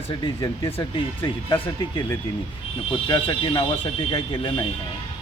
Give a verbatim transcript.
साठी जनतेसाठी इथल्या हितासाठी केलं तिने, पुत्रासाठी नावासाठी काही केलं नाही आहे.